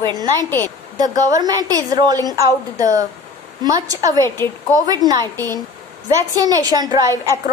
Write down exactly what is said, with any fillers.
COVID nineteen. The government is rolling out the much-awaited COVID nineteen vaccination drive across